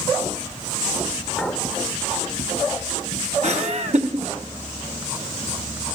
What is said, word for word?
(no speech)